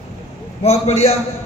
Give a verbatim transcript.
बहुत बढ़िया।